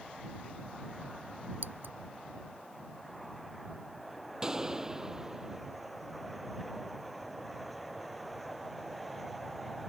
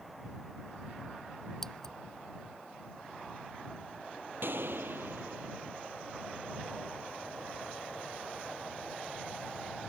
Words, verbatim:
(no speech)